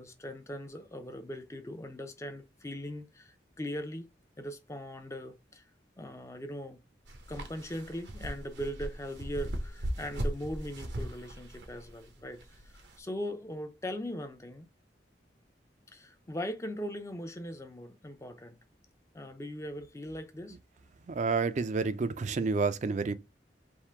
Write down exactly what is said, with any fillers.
strengthens our ability to understand feeling clearly, respond, uh, uh, you know, compassionately, and build a healthier and more meaningful relationship as well, right? So, uh, tell me one thing: why controlling emotion is immo- important? Uh, do you ever feel like this? Uh, it is very good question you ask and very